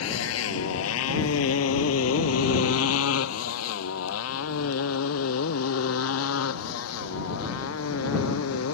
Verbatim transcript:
(no speech)